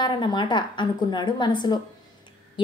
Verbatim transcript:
అన్నమాట అనుకున్నాడు మనసులో.